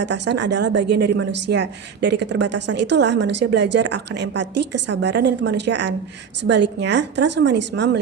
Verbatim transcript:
Keterbatasan adalah bagian dari manusia. Dari keterbatasan itulah manusia belajar akan empati, kesabaran, dan kemanusiaan. Sebaliknya, transhumanisme